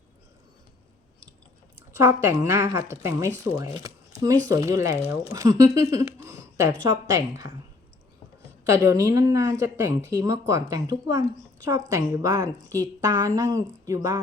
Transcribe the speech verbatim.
ชอบแต่งหน้าค่ะแต่แต่งไม่สวยไม่สวยอยู่แล้ว แต่ชอบแต่งค่ะแต่เดี๋ยวนี้นานๆจะแต่งทีเมื่อก่อนแต่งทุกวันชอบแต่งอยู่บ้านกีตาร์นั่งอยู่บ้าน